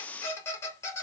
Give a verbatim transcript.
(no speech)